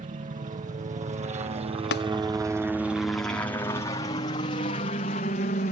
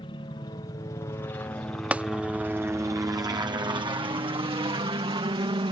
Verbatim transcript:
(no speech)